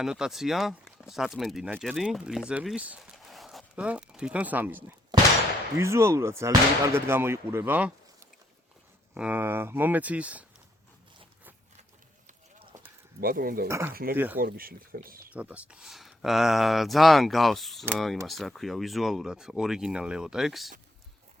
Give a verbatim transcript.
ანოტაცია, საწმენდი ნაჭერი, ლინზების და თვითონ სამიზნე. ვიზუალურად ძალიან კარგად გამოიყურება. აა მომეცის ბატონო და მე ხორბიშლით ხელს. ცოტას. აა ძალიან გავს იმას რა ქვია ვიზუალურად ორიგინალ Leotex.